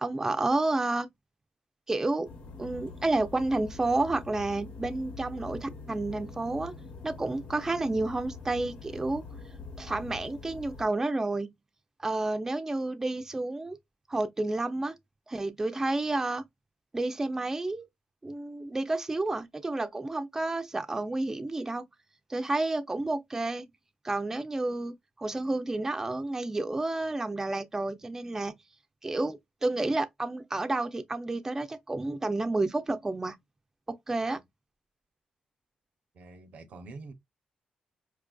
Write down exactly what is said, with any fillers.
Ông ở ờ, kiểu ừ, ấy là quanh thành phố hoặc là bên trong nội thành thành phố á, nó cũng có khá là nhiều homestay kiểu thỏa mãn cái nhu cầu đó rồi. Ờ, nếu như đi xuống Hồ Tuyền Lâm á thì tôi thấy ờ, đi xe máy ừm, đi có xíu à, nói chung là cũng không có sợ nguy hiểm gì đâu, tôi thấy cũng ok. Còn nếu như Hồ Xuân Hương thì nó ở ngay giữa lòng Đà Lạt rồi, cho nên là kiểu tôi nghĩ là ông ở đâu thì ông đi tới đó chắc cũng tầm năm mười phút là cùng mà, ok á. Ok, vậy còn nếu như